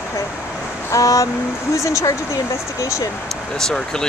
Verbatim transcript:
Okay. Um, who's in charge of the investigation? Yes, sir.